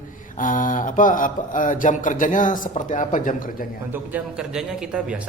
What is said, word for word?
Uh, apa, apa uh, jam kerjanya seperti apa jam kerjanya? Untuk jam kerjanya kita biasa